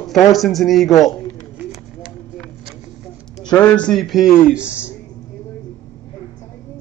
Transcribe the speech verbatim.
Thorson's an Eagle. Jersey piece.